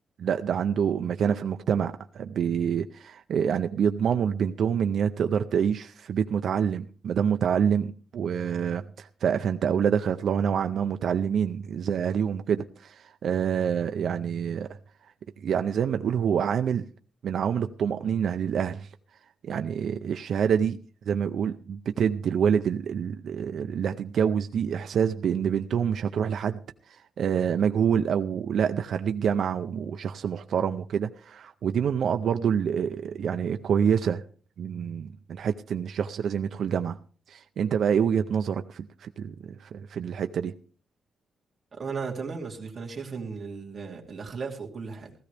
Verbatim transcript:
لا، ده عنده مكانة في المجتمع. بي يعني بيضمنوا لبنتهم ان هي تقدر تعيش في بيت متعلم. ما دام متعلم و... ف- فانت اولادك هيطلعوا نوعا ما متعلمين زي اهاليهم كده. آه يعني يعني زي ما نقول هو عامل من عوامل الطمأنينة للأهل. يعني الشهادة دي زي ما بيقول بتدي الوالد ال- ال- اللي هتتجوز دي إحساس بإن بنتهم مش هتروح لحد آه، مجهول، أو لا ده خريج جامعة وشخص محترم وكده. ودي من النقط برضو اللي يعني كويسة من من حتة إن الشخص لازم يدخل جامعة. أنت بقى إيه وجهة نظرك في في في في الحتة دي؟ انا تمام يا صديقي، انا شايف ان ال- الاخلاق فوق كل حاجه.